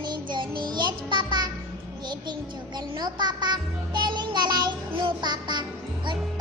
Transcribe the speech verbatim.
Journey, yes, Papa. Eating sugar, no, Papa. Telling a lie, no, Papa.